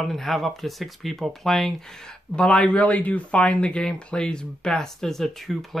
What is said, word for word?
and have up to six people playing, but I really do find the game plays best as a two-player